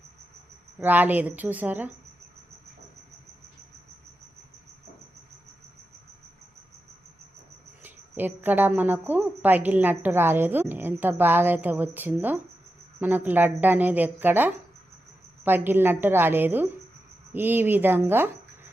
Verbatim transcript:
రాలేదు చూసారా. ఎక్కడ మనకు పగిలినట్టు రాలేదు. ఎంత బాగా అయితే వచ్చిందో, మనకు లడ్డు అనేది ఎక్కడ పగిలినట్టు రాలేదు. ఈ విధంగా